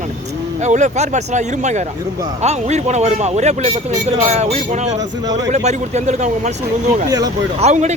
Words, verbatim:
உள்ள பேர் பார்ட்ஸ்லாம் இரும்பாங்க இரும்பா ஆ உயிர் போனா வருமா ஒரே பிள்ளை பத்து உயிர் போனா ஒரு பிள்ளை பறி கொடுத்து எந்த அளவுக்கு அவங்க மனசு நொந்துவாங்க அவங்களே